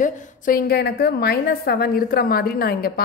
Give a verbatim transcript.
so இங்கே எனக்கு minus seven இருக்கிற மாதிரி நான் இங்கே